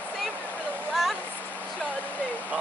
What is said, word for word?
Saved it for the last shot of the day.